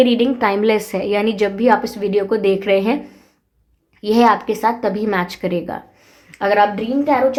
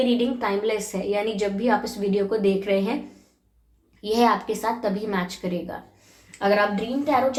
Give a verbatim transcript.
Reading timeless है, यानी जब भी आप इस वीडियो को देख रहे हैं यह आपके साथ तभी मैच करेगा। अगर आप ड्रीम टैरो